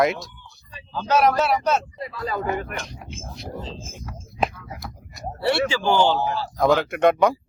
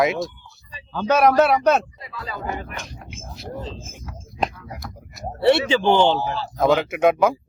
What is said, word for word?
right umpire umpire umpire এই যে বল আবার একটা ডট বল